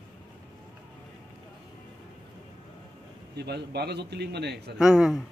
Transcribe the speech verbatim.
ये बारह ज्योतिर्लिंग बने हैं सर। हाँ हाँ